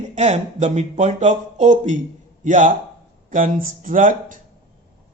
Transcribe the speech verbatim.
M the midpoint of O P. Yeah, construct